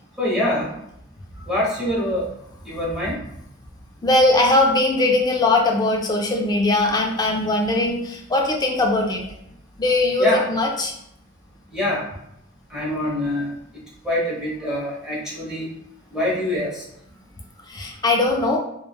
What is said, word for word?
So yeah, what's your uh, your mind? Well, I have been reading a lot about social media and I'm wondering what you think about it. Do you use it Yeah, much? yeah, I'm on uh, it quite a bit uh, actually. Why do you ask? I don't know.